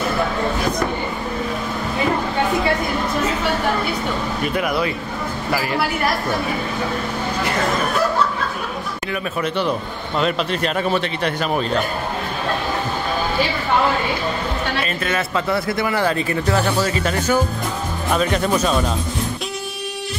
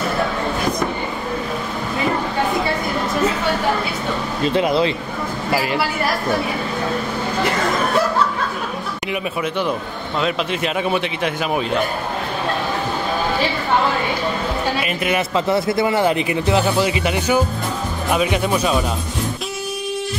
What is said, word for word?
Bueno, casi, casi, solo me falta esto. Yo te la doy. La normalidad también. Tiene lo mejor de todo. A ver, Patricia, ¿ahora cómo te quitas esa movida? Eh, por favor, eh. Entre las patadas que te van a dar y que no te vas a poder quitar eso, a ver qué hacemos ahora.